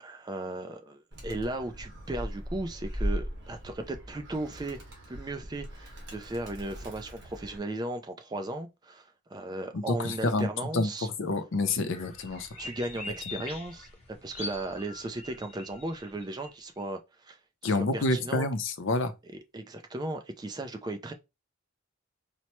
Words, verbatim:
Heu et là où tu perds du coup, c'est que, bah, tu aurais peut-être plutôt fait mieux fait de faire une formation professionnalisante en trois ans, heu, Donc en faire un tout un alternance. cours oh, mais c'est exactement ça. Tu gagnes en Exactement. expérience, heu, parce que la les sociétés quand elles embauchent, elles veulent des gens qui soient qui Qui ont soient beaucoup pertinents d'expérience, voilà. et exactement et qui sachent de quoi ils traitent.